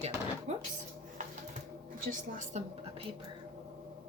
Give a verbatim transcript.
together. Whoops. I just lost a, a paper.